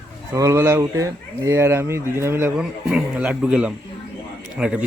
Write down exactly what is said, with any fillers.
সকালবেলা উঠে এ আর আমি দুজনে মিলে এখন লাড্ডু গেলাম একটা